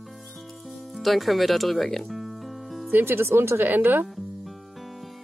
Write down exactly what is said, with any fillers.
Dann können wir da drüber gehen. Jetzt nehmt ihr das untere Ende